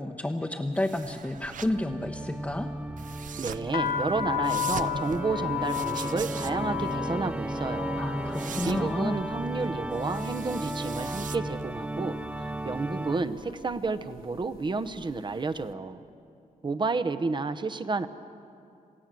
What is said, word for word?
정보 전달 방식을 바꾸는 경우가 있을까? 네, 여러 나라에서 정보 전달 방식을 다양하게 개선하고 있어요. 아, 미국은 확률 예보와 행동 지침을 함께 제공하고, 영국은 색상별 경보로 위험 수준을 알려줘요. 모바일 앱이나 실시간